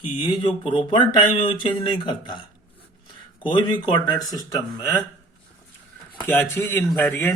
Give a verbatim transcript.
कि ये जो प्रॉपर टाइम है वो चेंज नहीं करता। कोई भी कोऑर्डिनेट सिस्टम में क्या चीज इनवेरिएंट